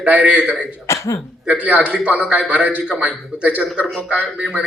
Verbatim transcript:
डायऱ्या करायच्या, त्यातली आदली पानं काय भरायची का माहिती. त्याच्यानंतर मग काय मी